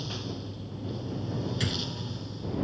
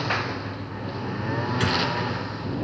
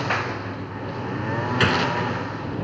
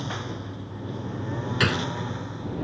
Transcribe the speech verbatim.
(no speech)